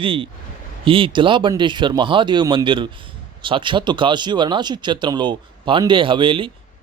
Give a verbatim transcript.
ఇది ఈ తిలాబండేశ్వర్ మహాదేవ్ మందిర్ సాక్షాత్తు కాశీ వారణాసి క్షేత్రంలో పాండే హవేలీ